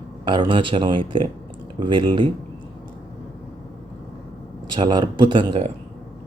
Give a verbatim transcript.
అరుణాచలం అయితే వెళ్ళి చాలా అద్భుతంగా